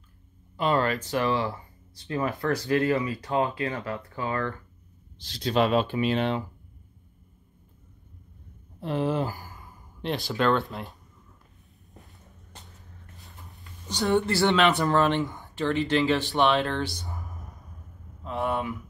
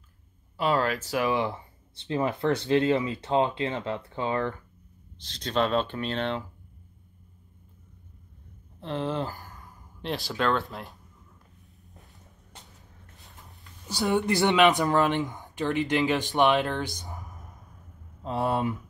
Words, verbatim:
Alright, so uh, this will be my first video of me talking about the car, sixty-five El Camino. Uh, yeah, so bear with me. So these are the mounts I'm running. Dirty Dingo sliders. Um,